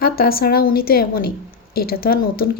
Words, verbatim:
আর তাছাড়া উনি তো এমনই, এটা তো আর নতুন